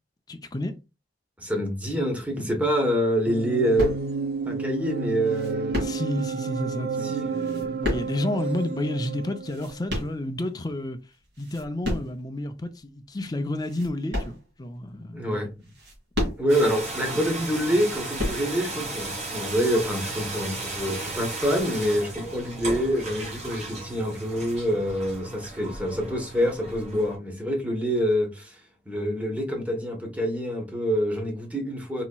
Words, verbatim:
Tu tu connais? Ça me dit un truc, c'est pas, heu, les les, heu, pas cahiers, mais heu, Si, si, si, c'est ça, tu vois? si, C'est moi, il y a des gens, moi, moi, j'ai des potes qui adorent ça, tu vois? D'autres, euh, littéralement, euh, bah, mon meilleur pote, il, il kiffe la grenadine au lait, tu vois? Genre, ouais. Ouais, alors la grenadine au lait, quand on fait rêver, je comprends. En vrai, enfin, je comprends. Je, je suis pas fan, mais je comprends l'idée. J'avais vu quand j'étais petit un peu, euh, ça se fait, ça, ça peut se faire, ça peut se boire. Mais c'est vrai que le lait, euh, le, le lait, comme tu as dit, un peu caillé, un peu, euh, j'en ai goûté une fois